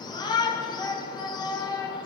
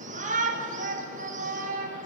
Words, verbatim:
(no speech)